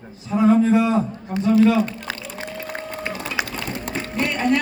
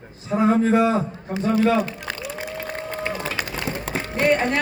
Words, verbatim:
사랑합니다. 감사합니다. 네, 안녕.